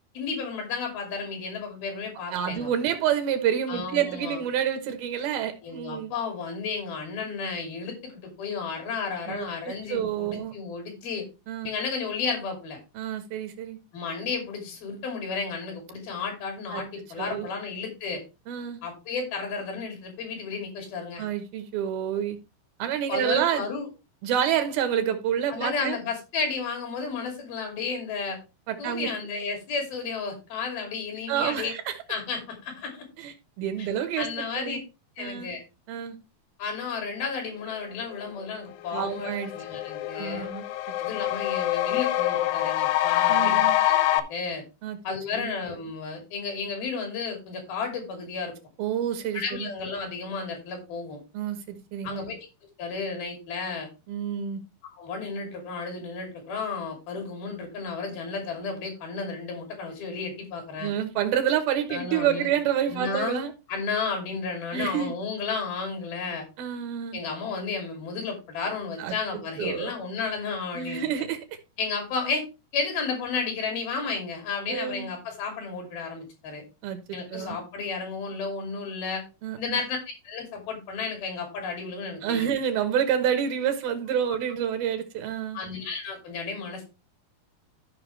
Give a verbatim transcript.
Hindi paper மட்டும் தாங்க பார்த்தாரு. மீதி எந்த ப பேப்பருமே அ பார்க்கல அது எங்க அப்பா. ஒண்ணே போதுமே. பெரிய முட்டைய தூக்கி ஆமா. நீங்க முன்னாடி வச்சிருக்கீங்கல்ல. எங்க ம். அப்பா வந்து எங்க அண்ணன இழுத்துக்கிட்டு போய் அற அற அரன்னு அரைஞ்சு, அச்சச்சோ! புடிச்சு, ஒடிச்சு ஆ. எங்க அண்ணன் கொஞ்சம் ஒல்லியா இருப்பாப்புல. ஆ சரி, சரி. மண்டைய புடிச்சு சுருட்ட முடி வர எங்க அண்ணனுக்கு புடிச்சு ஆட்டு ஆட்டுன்னு ஆட்டி அச்சச்சோ! பலார் பலார்ன்னு இழுத்து, ஆ. அப்பயே தர தர தரன்னு இழுத்துட்டு போய் வீட்டுக்கு வெளிய நிக்க வச்சுட்டாருங்க. அய்யய்யோ! ஆனா நீங்க பகல் அதெல்லாம் கரு ஜாலியா இருந்துச்சா உங்களுக்கு அப்போ உள்ள அதாவது அந்த பார்க்க? ஃபர்ஸ்ட் அடி வாங்கும்போது மனசுக்குள்ள அப்படியே இந்த சூர்யா பட்டாம்பூச்சி. அந்த எஸ் ஜே சூர்யா காதுல அப்படியே இனி இனிமையா ஆமா. அப்படியே இது எந்த அளவுக்கு அந்த மாரி யோசிச்சிருக்கீங்க. ஆ, எனக்கு. ஆ. ஆனா ரெண்டாவது அடி, மூணாவது அடிலாம் விழும்போதெல்லாம் எனக்கு பாவமா பாவமாயிடுச்சு. இருந்துச்சுங்க எனக்கு. ஆ. அதுவும் இல்லாம எ வெளில கொண்டு வந்து விட்டாரு எங்க அப்பா வீட்டுக்கு கூட்டிட்டு போயிட்டு. அது வேற அச்சச்சோ! ம் எங்க எங்க வீடு வந்து கொஞ்சம் காட்டு பகுதியா இருக்கும். ஓ! சரி, சரி. வனவிலங்குகள்லாம் அதிகமா அந்த இடத்துல போகும். ஆ சரி, சரி. அங்க போய் நிக்க வச்சுட்டாரு நைட்ல. ம். அவன் பாட்டுக்கு நின்னுட்டு இருக்கிறான். அழுது நின்னுட்டு இருக்கிறான். கருகும்முன்னு இருக்கு. நான் வேற ஜன்னல திறந்து அப்படியே கண்ண அந்த ரெண்டு முட்ட கண்ண வச்சு வெளிய எட்டி பார்க்குறேன். ம். பண்றதெல்லாம் பண்ணிட்டு எட்டி நானும் அப்படியே, பார்க்குறியான்ற மாரி "அண்ணா, பார்த்தாங்களா? அண்ணா" அப்படின்றேன் நானு. அவன் ஊங்கலாம் ஆங்கல. ஆ. எங்க அம்மா வந்து என் முதுகுல படார்ன்னு ஒண்ணு வச்சாங்க பாரு. அச்சச்சோ! "எல்லாம் உன்னால தான்" அப்படின்ட்டு. எங்க அப்பா, "ஏய் எதுக்கு அந்த பொண்ண அடிக்கிற? நீ வாம்மா இங்க" அப்படின்னு அப்புறம் ம். எங்க அப்பா சாப்பாடு ஊட்டி விட ஆரம்பிச்சுட்டாரு. எனக்கு அச்சச்சோ! சாப்பாடு இறங்கவும் இல்ல, ஒண்ணும் இல்ல. இந்த அ. நேரத்துல நான் என் அண்ணனுக்கு சப்போர்ட் பண்ணா எனக்கு எங்க அப்பாட்ட அடி விழுகும்ன்னு எனக்கு தெரியும். நம்மளுக்கு அந்த அடி ரிவர்ஸ் வந்துரும் அப்படின்ற மாரி ஆயிடுச்சு. ஆ. அதனால நான் கொஞ்சம் அப்படியே மனசு